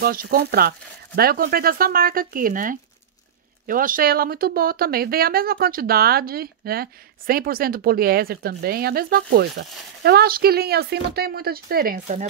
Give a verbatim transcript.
Gosto de comprar. Daí eu comprei dessa marca aqui, né? Eu achei ela muito boa também. Vem a mesma quantidade, né? cem por cento poliéster também, a mesma coisa. Eu acho que linha assim não tem muita diferença, né?